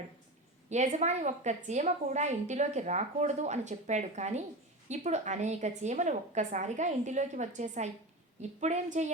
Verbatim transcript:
యజమాని ఒక్క చీమ కూడా ఇంటిలోకి రాకూడదు అని చెప్పాడు. కానీ ఇప్పుడు అనేక చీమలు ఒక్కసారిగా ఇంటిలోకి వచ్చేశాయి. ఇప్పుడేం చెయ్యాలి?